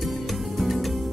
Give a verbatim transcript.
(no speech)